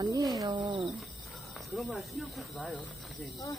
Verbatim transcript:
아니에요. 그런 말 신경 쓰지 마요. 선생님. 아.